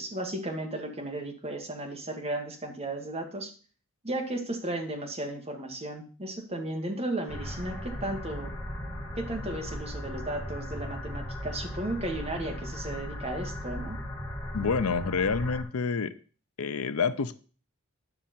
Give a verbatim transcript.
Básicamente lo que me dedico es analizar grandes cantidades de datos, ya que estos traen demasiada información. Eso también dentro de la medicina, ¿qué tanto, qué tanto ves el uso de los datos, de la matemática? Supongo que hay un área que sí se dedica a esto, ¿no? Bueno, realmente eh, datos